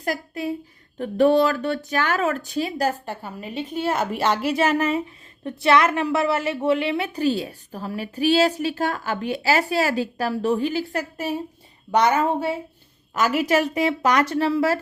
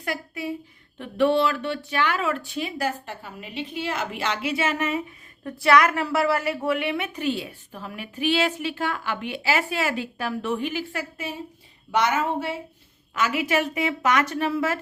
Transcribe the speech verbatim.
सकते हैं। तो दो और दो चार और छः दस तक हमने लिख लिया। अभी आगे जाना है। तो चार नंबर वाले गोले में थ्री एस, तो हमने थ्री एस लिखा। अब ये एस या अधिकतम दो ही लिख सकते हैं, बारह हो गए। आगे चलते हैं पाँच नंबर,